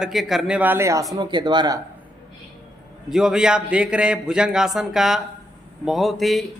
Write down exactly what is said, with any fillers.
के करने वाले आसनों के द्वारा जो अभी आप देख रहे हैं भुजंग आसन का बहुत ही